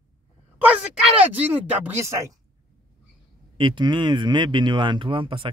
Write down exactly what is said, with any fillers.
Cause carajini dabrisai. It means maybe ni wantu wampasa